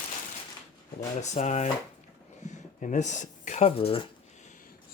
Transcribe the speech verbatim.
Put that aside. And this cover